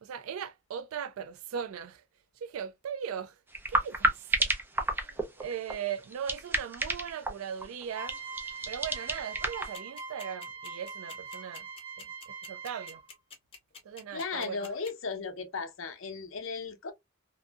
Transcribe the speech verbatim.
O sea, era otra persona. Yo dije, Octavio, ¿qué te pasa? Eh, no, hizo una muy buena curaduría. Pero bueno, nada, después vas al Instagram y es una persona, es, es Octavio. Entonces, nada, claro, bueno. Eso es lo que pasa. En, en el